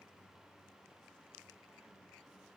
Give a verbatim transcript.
(no speech)